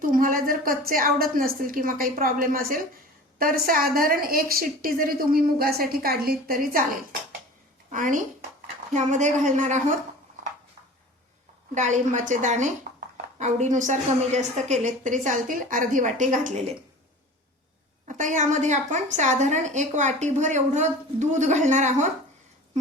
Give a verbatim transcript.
तुम्हाला जर कच्चे आवडत नसतील किंवा काही प्रॉब्लेम असेल तर साधारण एक शिट्टी जरी तुम्ही मुगासाठी काढली तरी चालेल. आणि ह्यामध्ये घालणार आहोत डाळिंबाचे दाणे. आवडीनुसार कमी जास्त केलेत तरी चालतील. अर्धी वाटी घातलेले. आता ह्यामध्ये आपण साधारण एक वाटीभर एवढं दूध घालणार आहोत.